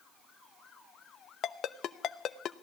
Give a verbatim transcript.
(no speech)